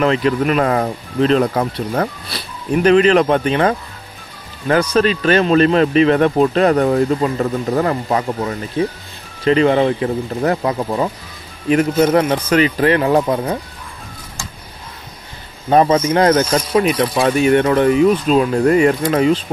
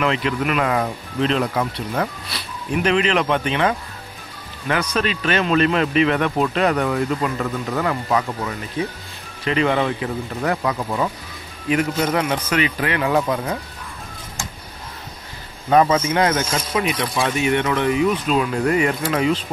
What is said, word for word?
வைக்கிறதுன்னு நான் வீடியோவில் காமிச்சிருந்தேன். இந்த வீடியோவில் பார்த்தீங்கன்னா நர்சரி ட்ரே மூலிமா எப்படி விதை போட்டு அதை இது பண்ணுறதுன்றதை நம்ம பார்க்க போகிறோம். இன்றைக்கி செடி வர வைக்கிறதுன்றதை பார்க்க போகிறோம். இதுக்கு பேர் தான் நர்சரி ட்ரே. நல்லா பாருங்கள். நான் பார்த்தீங்கன்னா இதை கட் பண்ணிட்டேன் பாதி. இது என்னோடய யூஸ்டு ஒன்று. இது ஏற்கனவே நான் யூஸ்